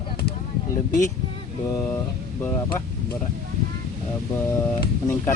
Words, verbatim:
lebih ber, ber apa ber, ber, meningkat